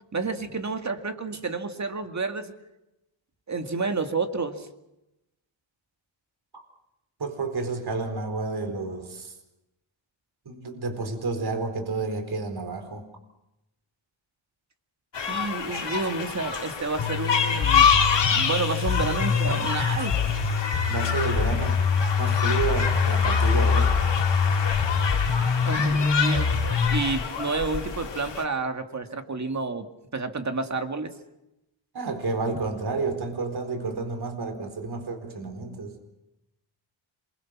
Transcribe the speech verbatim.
¿Me vas a decir que no vamos a estar frescos si tenemos cerros verdes encima de nosotros? Pues porque esos calan agua de los depósitos de agua que todavía quedan abajo. Ay, Dios mío, Misa, este va a ser un... Bueno, va a ser un verano infernal. Va a ser el verano más frío a partir de hoy. Ay, Dios mío. ¿Y no hay algún tipo de plan para reforestar Colima o empezar a plantar más árboles? Ah, que va al contrario, están cortando y cortando más para construir más fraccionamientos.